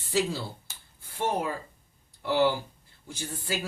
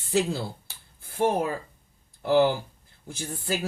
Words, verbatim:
signal for um which is a signal